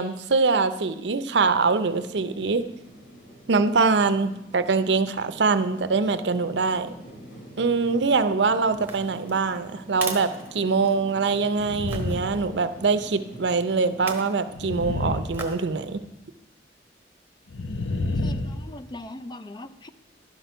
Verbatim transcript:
เสื้อสีขาวหรือสีน้ำตาลกับกางเกงขาสั้นจะได้แมทกับหนูได้ อืมพี่อยากรู้ว่าเราจะไปไหนบ้างอะเราแบบกี่โมงอะไรยังไงอย่างเงี้ยหนูแบบได้คิดไว้เลยป่ะว่าแบบกี่โมงออกกี่โมงถึงไหนคิดทั้งหมดแล้วบอกว่า